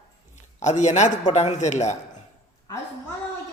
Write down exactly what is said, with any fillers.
அது என்னத்துக்கு போட்டாங்கன்னு தெரியல.